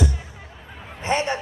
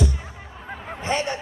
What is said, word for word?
Head